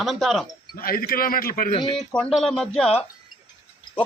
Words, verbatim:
అనంతరం ఐదు కిలోమీటర్ల పరిధి. ఈ కొండల మధ్య